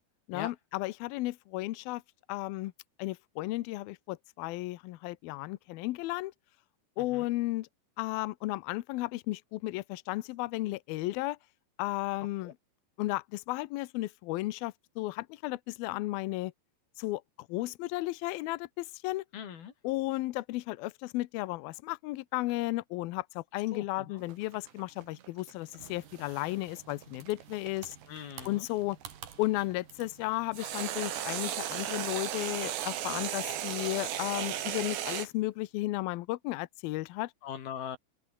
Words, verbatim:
Ja. Ne? Aber ich hatte 'ne Freundschaft ähm, eine Freundin, die habe ich vor zweieinhalb Jahren kennengelernt Mhm. und, ähm und am Anfang habe ich mich gut mit ihr verstanden. Sie war wenig älter, Okay. ähm, und da das war halt mehr so 'ne Freundschaft, so hat mich halt ein bisschen an meine so großmütterlich erinnert ein bisschen. Mhm. Und da bin ich halt öfters mit der mal was machen gegangen und habe sie auch Ach so, eingeladen, mhm. wenn wir was gemacht haben, weil ich gewusst habe, dass sie sehr viel alleine ist, weil sie 'ne Witwe ist und Mhm. so. Und dann letztes Jahr habe ich dann durch einige andere Leute erfahren, dass sie, ähm, über mich alles Mögliche hinter meinem Rücken erzählt hat. Oh nei